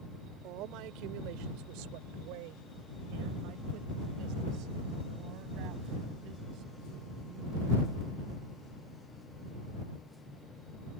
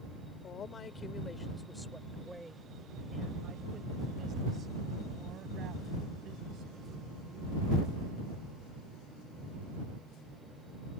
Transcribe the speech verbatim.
all my accumulations were swept away, and I quit the business or grabbed business.